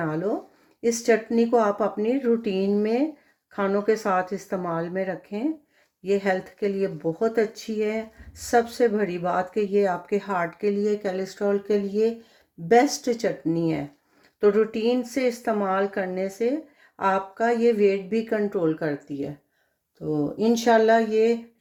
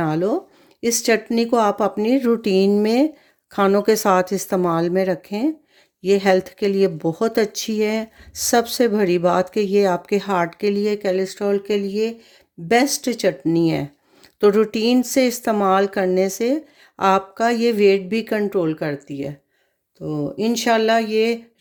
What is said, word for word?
बना लो। इस चटनी को आप अपनी रूटीन में खानों के साथ इस्तेमाल में रखें। ये हेल्थ के लिए बहुत अच्छी है। सबसे बड़ी बात कि ये आपके हार्ट के लिए, कोलेस्ट्रॉल के लिए बेस्ट चटनी है। तो रूटीन से इस्तेमाल करने से आपका ये वेट भी कंट्रोल करती है। तो इंशाल्लाह ये